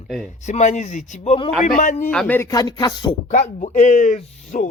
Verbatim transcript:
Eh. Simanyizi kibo mubimanyi. American Castle. Ka ezo.